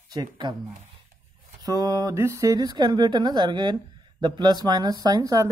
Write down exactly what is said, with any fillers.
Check करना है. So this series can be written as again the plus minus signs are